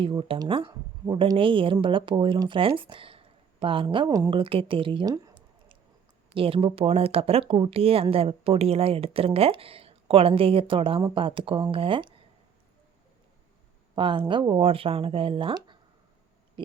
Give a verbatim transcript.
விட்டோம்னா உடனே எறும்பெல்லாம் போயிடும் ஃப்ரெண்ட்ஸ். பாருங்கள், உங்களுக்கே தெரியும். எறும்பு போனதுக்கப்புறம் கூட்டி அந்த பொடியெல்லாம் எடுத்துருங்க. குழந்தைங்க தொடாமல் பார்த்துக்கோங்க. பாருங்கள், ஓடுறானுங்க எல்லாம்.